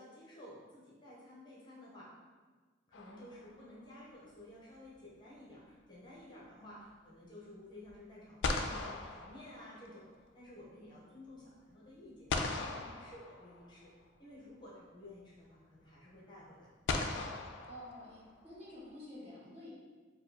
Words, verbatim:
要接受自己带餐备餐的话，可能就是不能加热，所以要稍微简单一点儿。简单一点儿的话，可能就是无非像是蛋炒饭、炒面啊这种。但是我们也要尊重小朋友的意见，是否愿意吃。因为如果他不愿意吃的话，可能还是会带回来。哦，那那种东西凉的